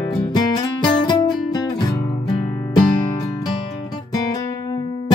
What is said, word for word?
(no speech)